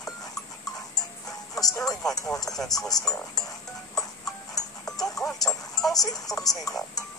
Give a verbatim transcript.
You're staring like more defenseless here. Don't worry, Ted. I'll save you from his hang-up.